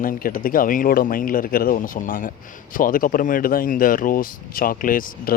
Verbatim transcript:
என்னன்னு கேட்டதுக்கு அவங்களோட மைண்டில் இருக்கிறத ஒன்று சொன்னாங்க. ஸோ அதுக்கப்புறமேட்டு தான் இந்த ரோஸ், சாக்லேட்ஸ், ட்ரெஸ்